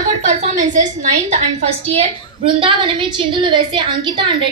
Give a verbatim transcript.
performances ninth and first year బృందావనమే చిందులు వేసే అంకిత and